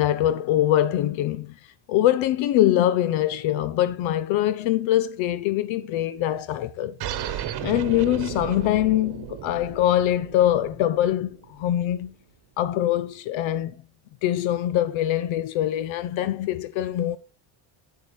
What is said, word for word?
that were overthinking. Overthinking love inertia, but micro action plus creativity break that cycle. And you know, sometimes I call it the double humming approach and disarm the villain visually and then physical move